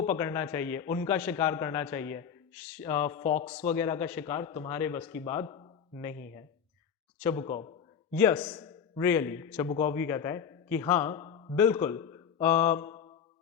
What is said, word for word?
पकड़ना चाहिए, उनका शिकार करना चाहिए। फॉक्स वगैरह का शिकार तुम्हारे बस की बात नहीं है। चबुकॉव, यस रियली, चबुकॉव भी कहता है कि हाँ बिल्कुल,